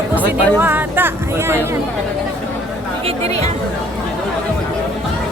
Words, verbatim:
Ito si Diwata. Ayan. Sige, diri ah.